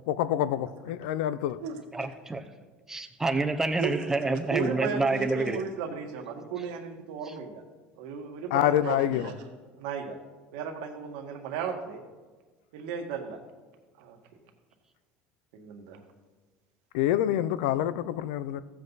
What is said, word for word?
പൊക്ക പൊക്ക പൊക്ക അതിന് അടുത്തത് അങ്ങനെ തന്നെയാണ് നായകന്റെ പേര്. ആര് നായികയോ? നായിക വേറെ പടങ്ങളൊന്നും അങ്ങനെ മലയാളത്തിൽ വലിയ ഇതല്ല. പിന്നെന്താ ഏത് നീ എന്തോ കാലഘട്ടമൊക്കെ പറഞ്ഞായിരുന്നില്ല?